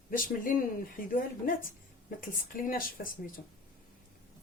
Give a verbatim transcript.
باش ملي نحيدوها البنات ما تلصق ليناش فسميتو.